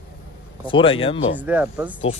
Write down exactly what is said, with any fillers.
So'ragan bu. Chizdayapmiz.